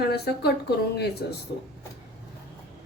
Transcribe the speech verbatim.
छान असा कट करून घ्यायचा असतो.